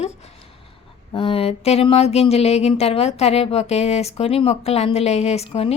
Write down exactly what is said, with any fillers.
తెరమాకు గింజలు వేగిన తర్వాత కరివేపాకు వేసేసుకొని మొక్కలు అందులో వేసేసుకొని